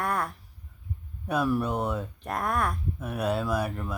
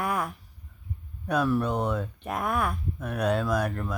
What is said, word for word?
จ้าร่ำรวยจ้าอะไรมาจะมา